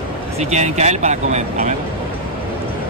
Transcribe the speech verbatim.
Si quieren caer para comer, a ver.